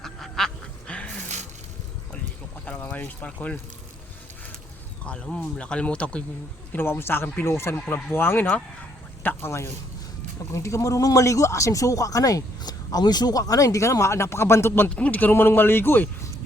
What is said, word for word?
Maligo ka talaga ngayon, Sparkle. Kala mo, nakalimutan ko yung ginawa mo sa akin, pinusan mo ko ng buhangin, ha? Wala ka ngayon. Pag hindi ka marunong maligo, asim suka ka na eh. Amoy suka ka na, hindi ka na, napakabantot-bantot mo, hindi ka marunong maligo eh.